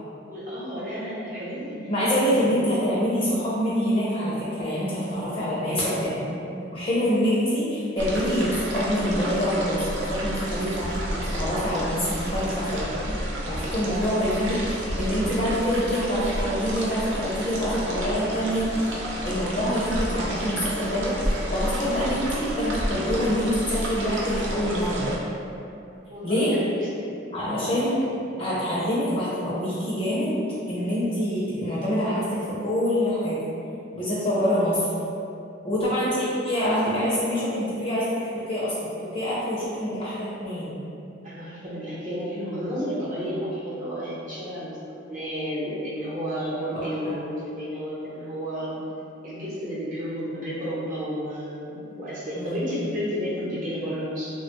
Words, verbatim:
انا عايزه اقول لك ان انت هتعملي صحاب من هناك على فكره، يعني انت هتتعرفي على ناس وهت... وحلو ان انت تعملي صحاب من بره وصحاب مختلفه وتتعرفي على ناس مختلفه. على فكره الموضوع ده يفيدك ان انت بعد كده تروحي تعرفي على جوزك، بعد كده تعرفي على ولد تاني. الموضوع هيفيدك مع انك مسافره بلد، واعتقد بقى ان انت يبقى لك تجربه ان انت تسافري لوحدك لاول مره. ليه؟ علشان هتعلمك وهتقويكي جامد ان انتي تبقي معتمدة على نفسك في كل حاجة، وبالذات لو بره مصر. وطبعا انتي هتبقي عايزة تسافري شوبينج، انتي بتقولي عايزة تسافري تركيا، اصلا تركيا اكل وشوبينج احلى اتنين. تحفة بالأكل والحلو والمناظر الطبيعية اللي حلوة، يعني شارع الاستقلال اللي هو برج اللي أنا تحفة. بموت فيه دوت، اللي هو الجسر اللي بيربط ما بين أوروبا و... وآسيا. طب أنتي مم. سافرتي فين قبل كده بره مصر؟